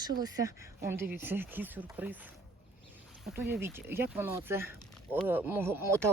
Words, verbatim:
Он, дивіться, який сюрприз. От уявіть, як воно це могло